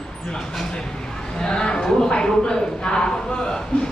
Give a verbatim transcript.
อยู่หลังตั้งเสร็จโอ้ไฟลุกเลยนะคะ